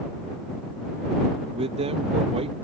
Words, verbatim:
with them for quite